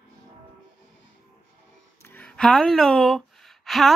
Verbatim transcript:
Hallo. Hallo.